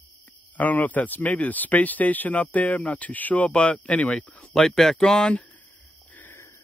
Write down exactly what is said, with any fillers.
I don't know if that's maybe the space station up there. I'm not too sure, but anyway, light back on.